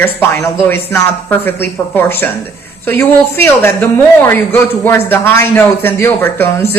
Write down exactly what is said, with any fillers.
your spine, although it's not perfectly proportioned. So you will feel that the more you go towards the high notes and the overtones,